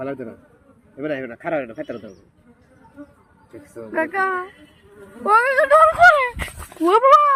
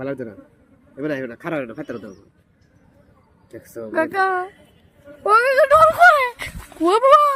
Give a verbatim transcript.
ভালো হতো না এবারে এটা খারাপ এটা খাইতে হতো দেখছো কাকা ও কাকা ডর করে ও বাবা